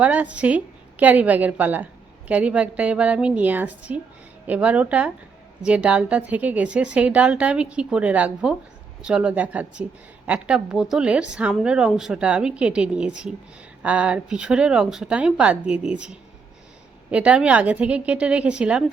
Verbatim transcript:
এবার আসছি ক্যারি ব্যাগের পালা। ক্যারি ব্যাগটা এবার আমি নিয়ে আসছি। এবার ওটা যে ডালটা থেকে গেছে সেই ডালটা আমি কি করে রাখবো চলো দেখাচ্ছি। একটা বোতলের সামনের অংশটা আমি কেটে নিয়েছি আর পিছনের অংশটা আমি বাদ দিয়ে দিয়েছি। এটা আমি আগে থেকে কেটে রেখেছিলাম,